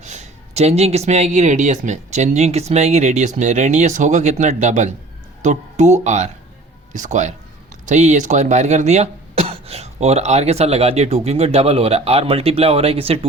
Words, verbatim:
Changing किस में आएगी, रेडियस में। चेंजिंग किस में आएगी, रेडियस में। रेडियस होगा कितना, डबल, तो टू आर स्क्वायर। सही, ये स्क्वायर बाहर कर दिया और आर के साथ लगा दिया टू, क्योंकि डबल हो रहा है, आर मल्टीप्लाई हो रहा है किससे, टू